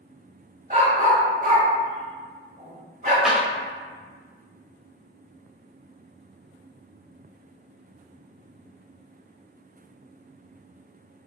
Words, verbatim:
(no speech)